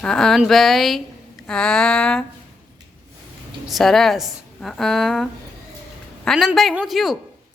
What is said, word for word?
હા ભાઈ, હા સરસ. હા આનંદભાઈ, શું થયું?